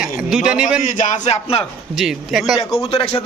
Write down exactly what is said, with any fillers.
দুইটা নেবেন যা আছে আপনার জি একটা কবুতর একসাথে